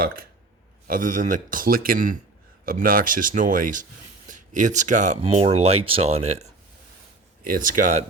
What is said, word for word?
other than the clicking, obnoxious noise. It's got more lights on it. It's got